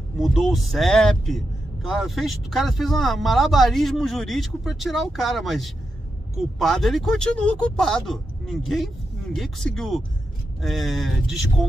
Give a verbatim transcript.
mudou o C E P, o cara fez, o cara fez um malabarismo jurídico para tirar o cara, mas culpado ele continua culpado. Ninguém, ninguém conseguiu é, descontar.